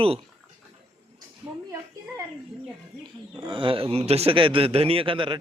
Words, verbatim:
mummy जसं काय धनी एखादा